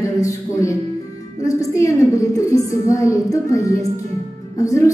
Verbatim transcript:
в школе. У нас постоянно были то фестивали, то поездки. А взрослые